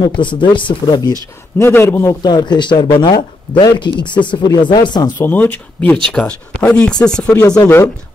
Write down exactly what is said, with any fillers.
noktasıdır. sıfıra bir. Ne der bu nokta arkadaşlar bana? Der ki x'e sıfır yazarsan sonuç bir çıkar. Hadi x'e sıfır yazalım.